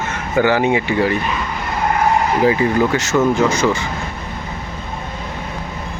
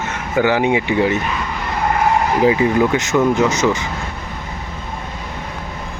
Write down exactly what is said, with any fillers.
Running একটি গাড়ি। গাড়িটির লোকেশন যশোর।